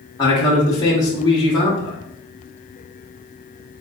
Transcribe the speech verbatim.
on account of the famous Luigi Vampa.